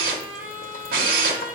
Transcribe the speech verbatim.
(no speech)